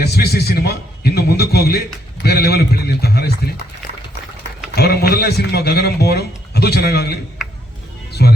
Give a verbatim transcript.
S V C cinema ಇನ್ನು ಮುಂದಕ್ಕೆ ಹೋಗ್ಲಿ, ಬೇರೆ ಲೆವೆಲ್ ಬೆಳೀಲಿ ಅಂತ ಹಾರೈಸ್ತೀನಿ. ಅವರ ಮೊದಲನೇ ಸಿನಿಮಾ ಗಗನಂ ಭುವನಂ ಅದು ಚೆನ್ನಾಗಾಗ್ಲಿ.